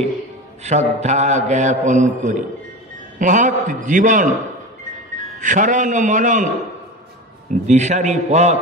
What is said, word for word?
শ্রদ্ধা জ্ঞাপন করি। মহৎ জীবন, শরণ মনন, দিশারি পথ